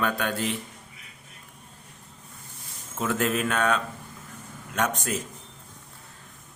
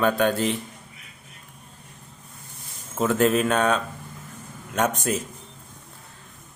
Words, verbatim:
માતાજી કુળદેવીના લાપસી